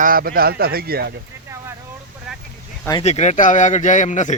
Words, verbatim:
આ બધા હાલતા થઈ ગયા આગળ. અહીંથી ક્રેટા હવે આગળ જાય એમ નથી.